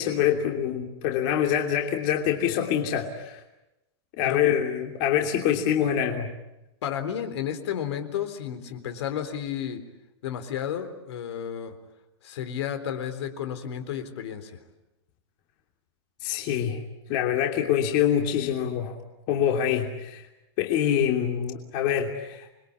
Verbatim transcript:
perdonamos, ya, ya, ya te empiezo a pinchar. A ver, a ver si coincidimos en algo. Para mí, en este momento, sin, sin pensarlo así demasiado, uh, sería tal vez de conocimiento y experiencia. Sí, la verdad que coincido muchísimo con vos, con vos ahí. Y, a ver,